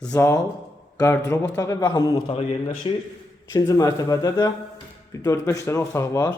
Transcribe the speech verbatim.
zal, qardırob otağı və hamam otağı yerləşir. İkinci mərtəbədə də bir dörd beş dənə otaq var.